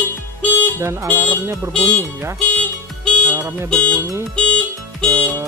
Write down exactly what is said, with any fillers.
dan alarmnya berbunyi ya. Alarmnya berbunyi.